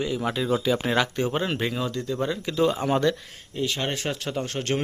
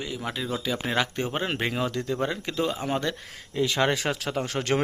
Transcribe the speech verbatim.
এই মাটির ঘরটি আপনি রাখতেও পারেন, ভেঙেও দিতে পারেন, কিন্তু আমাদের এই সাড়ে সাত শতাংশ জমি